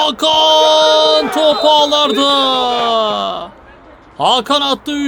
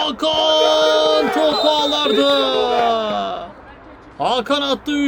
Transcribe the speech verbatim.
Hakan top ağlarda. Hakan attı.